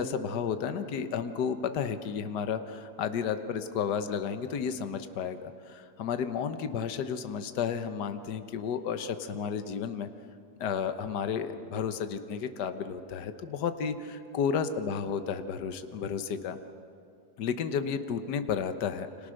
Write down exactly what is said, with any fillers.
ऐसा भाव होता है ना कि हमको पता है कि ये हमारा आधी रात पर इसको आवाज़ लगाएँगे तो ये समझ पाएगा। हमारे मौन की भाषा जो समझता है हम मानते हैं कि वो अ, शख्स हमारे जीवन में अ, हमारे भरोसा जीतने के काबिल होता है। तो बहुत ही कोरा स्वभाव होता है भरोस भरोसे का। लेकिन जब ये टूटने पर आता है